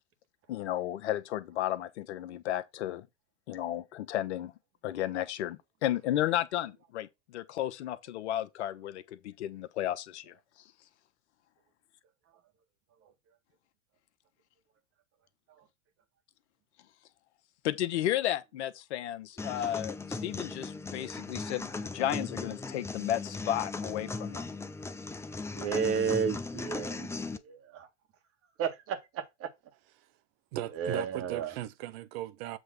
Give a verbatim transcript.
you know, headed toward the bottom. I think they're going to be back to, you know, contending again next year. And and they're not done, right? They're close enough to the wild card where they could be getting the playoffs this year. But did you hear that, Mets fans? Uh, Steven just basically said the Giants are going to take the Mets spot away from them. Yeah. that yeah. that projection is going to go down